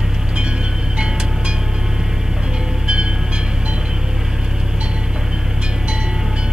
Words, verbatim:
(no speech)